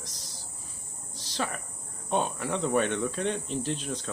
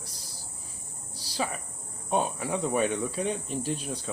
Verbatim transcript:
So, oh, another way to look at it, Indigenous